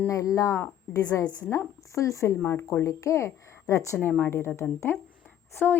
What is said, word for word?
ಎಲ್ಲ ಡಿಸೈರ್ಸ್ನ ಫುಲ್ಫಿಲ್ ಮಾಡ್ಕೊಳ್ಳಿಕ್ಕೆ ರಚನೆ ಮಾಡಿರೋದಂತೆ. ಸೊ